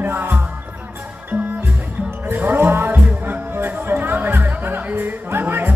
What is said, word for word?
นา